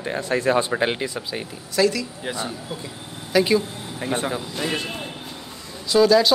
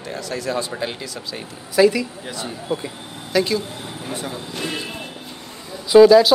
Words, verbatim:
सही से हॉस्पिटैलिटी सब सही थी सही थी okay thank you thank you so so that's